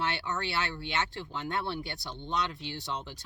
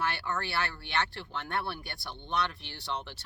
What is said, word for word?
my R E I reactive one, that one gets a lot of views all the time.